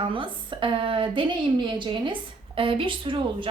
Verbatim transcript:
e, deneyimleyeceğiniz e, bir süre olacak.